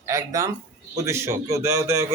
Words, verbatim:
একদম পঁচিশশো। কেউ দয়া দয়া